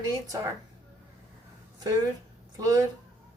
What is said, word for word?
needs are food, fluid,